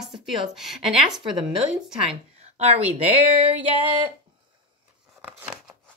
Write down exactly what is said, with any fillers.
the fields and ask for the millionth time, "Are we there yet?"